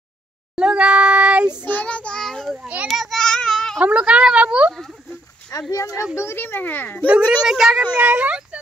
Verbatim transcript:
Hello guys, हम लोग कहाँ है बाबू? अभी हम लोग डुंगरी में हैं। डुंगरी में क्या करने आए हैं?